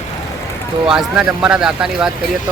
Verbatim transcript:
તો આજના જ અમારા દાતાની વાત કરીએ તો